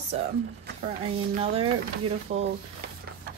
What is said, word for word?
awesome for another beautiful